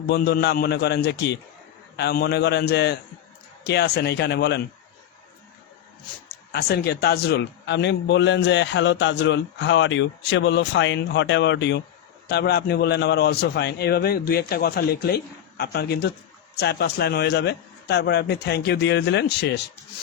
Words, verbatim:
বন্ধুর নাম মনে করেন যে কি, মনে করেন যে কে আছেন এইখানে বলেন, আছেন কে? তাজরুল। আপনি বললেন যে hello Tajrul, how are you? সে বললো ফাইন, হোয়াট অ্যাবাউট ইউ? তারপর আপনি বললেন আবার অলসো ফাইন। এইভাবে দুই একটা কথা লিখলেই আপনার কিন্তু চার পাঁচ লাইন হয়ে যাবে। তারপরে আপনি থ্যাংক ইউ দিয়ে দিলেন, শেষ।